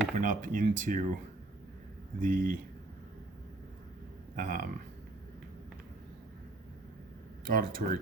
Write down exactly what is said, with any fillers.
open up into the um, auditory